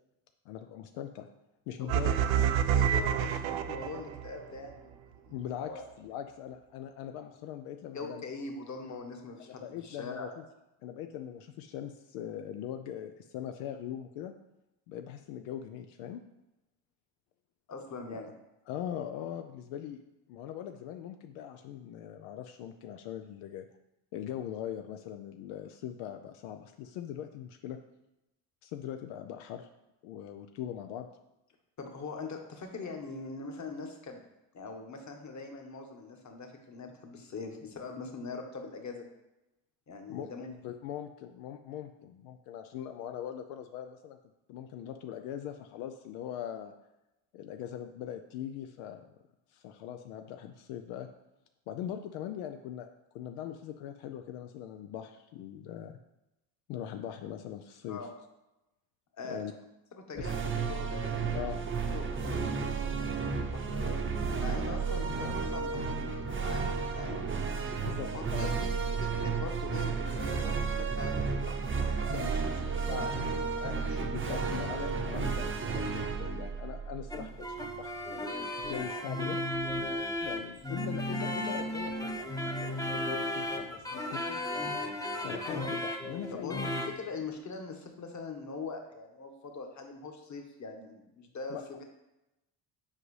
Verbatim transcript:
انا ببقى مستمتع مش متضايق. الاكتئاب ده بالعكس بالعكس انا انا انا بقى مؤخرا بقيت لما جو كئيب وضلمه والناس ما فيش حد في بقيت لما الشارع. بشوف انا بقيت لما بشوف الشمس آه، اللي هو السماء فيها غيوم وكده، بقيت بحس ان الجو جميل، فاهم؟ اصلا يعني اه اه بالنسبه لي، ما هو انا بقول لك زمان ممكن بقى عشان آه، ما اعرفش، ممكن عشان الج- الجو اتغير مثلا، الصيف بقى بقى صعب. اصل الصيف دلوقتي المشكله، الصيف دلوقتي بقى بقى حر و- ورطوبه مع بعض. طب هو انت انت فاكر يعني ان مثلا الناس كانت، او مثلا احنا دايما معظم الناس عندها فكره انها بتحب الصيف بسبب مثلا انها رابطه بالاجازه، يعني م- ده ممكن. ب- ممكن مم- ممكن ممكن عشان ما انا بقول لك وانا صغير مثلا كنت ممكن ربطه بالاجازه، فخلاص اللي هو الاجازه بدات تيجي ف فخلاص انا هبدا احب الصيف بقى. وبعدين برضو كمان يعني كنا كنا بنعمل فيه ذكريات حلوه كده، مثلا البحر ال- نروح البحر مثلا في الصيف. اه آه، اه لسه كنت هجيلك في الموضوع ده. آه. آه، انا اصلا كنت بطلع مخطط يعني. بالظبط برضه اه فكره برضه ايه انك فعلا تطلع انا بالظبط انا انا يعني انا انا الصراحه بقيت اشوف البحر الجو الصعب ده، يعني الا الا الا لو الجو كويس الجو كويس مثلا ساعتها احب البحر، انما في طب هو ايام تفتكر المشكله ان الصيف مثلا ان هو يعني هو في وضعه الحالي ما هوش صيف، يعني مش ده ما الصيف.